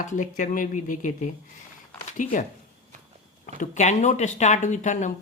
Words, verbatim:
Last lecture में भी देखे थे, ठीक है। तो can not start with a number